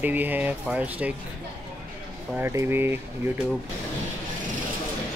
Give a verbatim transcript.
TV है, fire stick, fire TV, YouTube.